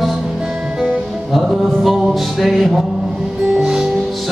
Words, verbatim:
Other folks stay home.